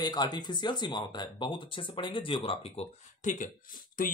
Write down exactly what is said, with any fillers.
एक आर्टिफिशियल सीमा होता है। बहुत अच्छे से पढ़ेंगे जियोग्राफी को, ठीक है। तो